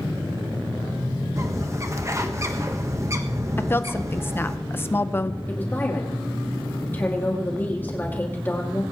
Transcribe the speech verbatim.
I felt something snap, a small bone. It was Byron, turning over the leaves till I came to Dawn Wolf.